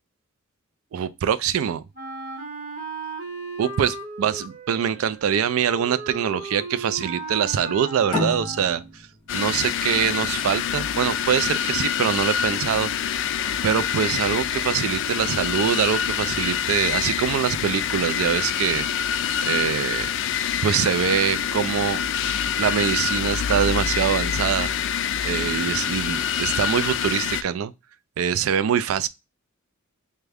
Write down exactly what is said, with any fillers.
Uh, próximo. Uh, pues, vas- pues me encantaría a mí alguna tecnología que facilite la salud, la verdad. O sea, no sé qué nos falta. Bueno, puede ser que sí, pero no lo he pensado. Pero pues algo que facilite la salud, algo que facilite, así como en las películas, ya ves que eh, pues se ve como la medicina está demasiado avanzada eh, y, es- y está muy futurística, ¿no? Eh, se ve muy fácil